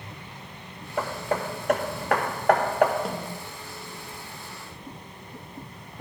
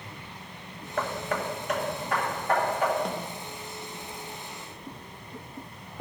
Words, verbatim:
(no speech)